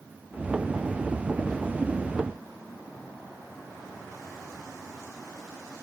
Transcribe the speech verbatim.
(no speech)